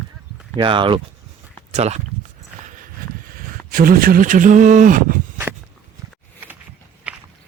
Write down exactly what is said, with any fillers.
या हळू. चला चलो चलो चलो.